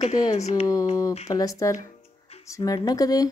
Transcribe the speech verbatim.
कदे जो plaster cement न कदे